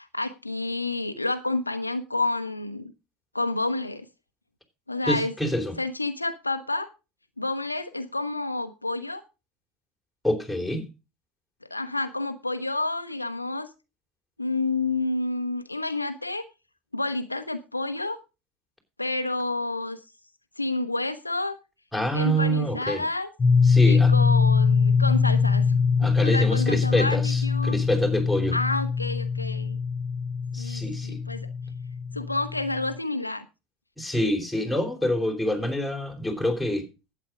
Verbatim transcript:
Aquí lo acompañan con con boneless. O ¿Qué sea, es qué es es eso? salchicha, papa, boneless es como pollo. Okey. Ajá, como pollo, digamos, mm, imagínate bolitas de pollo, pero sin hueso, Ah, okey. empanizadas Sí, y a con con salsas. acá le decimos Salsas de crispetas, barbecue. crispetas de pollo. Ah, okey, okey. Sí, Sí, sí. pues, supongo que es algo similar. Sí, sí, no, pero de igual manera yo creo que